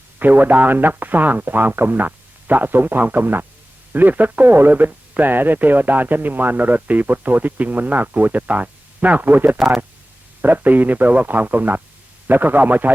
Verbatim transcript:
เทวดานักสร้างความกำหนัดสะสมความกำหนัดเรียกสะโก้เลยเป็นแผลในเทวดาชั้นนิมานนรตีพุทโธที่จริงมันน่ากลัวจะตายน่ากลัวจะตายรตีนี่แปลว่าความกำหนัดแล้วก็เอามาใช้